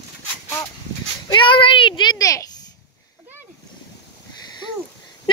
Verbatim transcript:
Oh. We already did this. Again. Ooh.